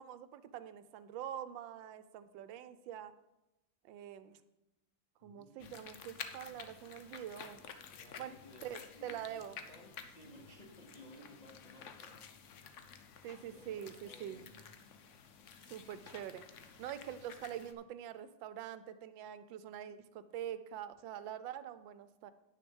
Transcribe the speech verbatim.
famoso porque también está en Roma, está en Florencia. Eh, ¿Cómo se llama esta palabra? Se me olvidó. Bueno, te, te la debo. Sí, sí, sí, sí, sí. Súper chévere. No, y que el hostal ahí mismo tenía restaurante, tenía incluso una discoteca. O sea, la verdad era un buen hostal.